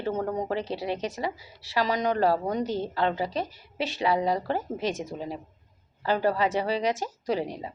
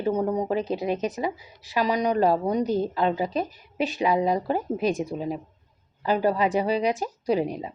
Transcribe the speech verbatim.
ডুমো ডুমো করে কেটে রেখেছিলাম সামান্য লবণ দিয়ে আলুটাকে বেশ লাল লাল করে ভেজে তুলে নেব। আলুটা ভাজা হয়ে গেছে, তুলে নিলাম।